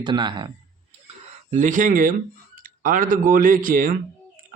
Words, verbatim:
कितना है। लिखेंगे अर्धगोले के